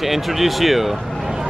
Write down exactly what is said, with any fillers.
To introduce you.